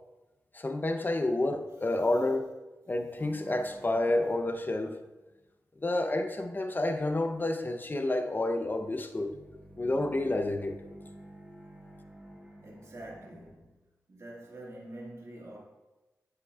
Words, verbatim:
Sometimes I over uh, order and things expire on the shelf. The and sometimes I run out the essential like oil or biscuit without realizing it. Exactly. That's when inventory